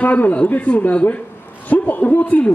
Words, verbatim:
ထားတော့လားဦးကဲစုမှာကွယ်စုပေါ့ဦးကိုကြည့်